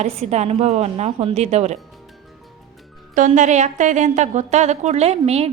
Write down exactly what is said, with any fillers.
ಹಾರಿಸಿದ ಅನುಭವವನ್ನು ಹೊಂದಿದವರು. ತೊಂದರೆ ಆಗ್ತಾ ಇದೆ ಅಂತ ಗೊತ್ತಾದ ಕೂಡಲೇ ಮೇ